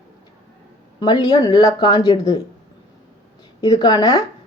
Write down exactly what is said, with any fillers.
மல்லியும் நல்லா காஞ்சிடுது. இதுக்கான